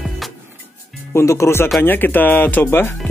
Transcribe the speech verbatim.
Untuk kerusakannya kita coba